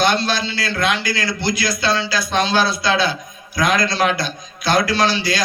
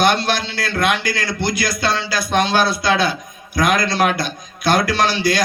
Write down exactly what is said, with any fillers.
స్వామివారిని నేను రాండి నేను పూజ చేస్తానంటే ఆ స్వామివారు వస్తాడా? రాడనమాట. కాబట్టి మనం దేహ